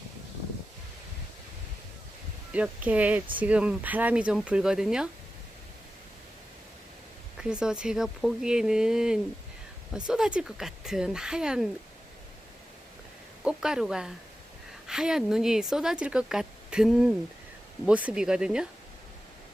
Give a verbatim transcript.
이렇게 지금 바람이 좀 불거든요. 그래서 제가 보기에는 쏟아질 것 같은 하얀 꽃가루가, 하얀 눈이 쏟아질 것 같은 모습이거든요.